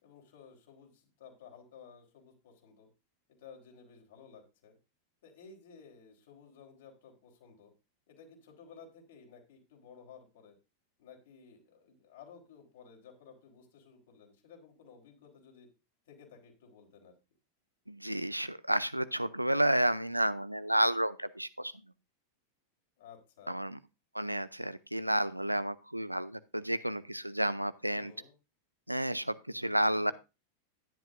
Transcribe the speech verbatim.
এবং সবুজ তারপর হালকা সবুজ পছন্দ, এটা জেনে বেশ ভালো লাগছে। তা এই যে সবুজ রং যে আপনার পছন্দ, এটা কি ছোটবেলা থেকেই নাকি একটু বড় হওয়ার পরে নাকি আরো কেউ পরে যখন আপনি বুঝতে শুরু করলেন, সেরকম কোনো অভিজ্ঞতা যদি থেকে থাকে একটু বলতেন আর কি। জি, স আসলে ছোটবেলায় আমি না মানে লাল রংটা বেশি পছন্দ। আচ্ছা। আমার মনে আছে আরকি লাল হলে আমার খুবই ভালো লাগতো। যেকোনো কিছু জামা, হুম প্যান্ট, হুম। হ্যাঁ? সবকিছুই লাল, লাল